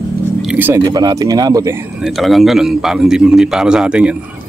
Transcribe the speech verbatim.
Yung isa hindi pa natin inabot eh. Eh talagang ganun, para, hindi, hindi para sa atin yan.